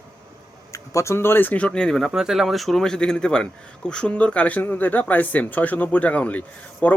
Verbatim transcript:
পছন্দ হলে স্ক্রিনশট নিয়ে নেবেন। আপনারা চাইলে আমাদের শোরুমে এসে দেখে নিতে পারেন। খুব সুন্দর কালেকশন, কিন্তু এটা প্রাইস সেম ছয়শো নব্বই টাকা অনলি।